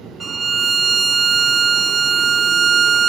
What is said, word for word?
(no speech)